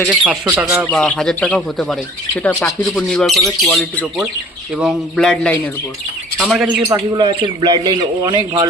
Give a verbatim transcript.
থেকে সাতশো টাকা বা হাজার টাকাও হতে পারে, সেটা পাখির উপর নির্ভর করবে, কোয়ালিটির ওপর এবং ব্লাড লাইনের উপর। আমার কাছে যে পাখিগুলো আছে ব্লাড লাইন অনেক ভালো।